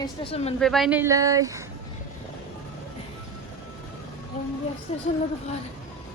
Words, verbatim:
station मोनफैबाय नैलै station लोगोफोर